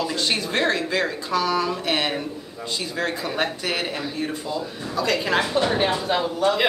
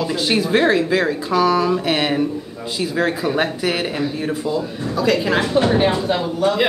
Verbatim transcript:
She's very, very calm, and she's very collected and beautiful. Okay, can I put her down because I would love yeah.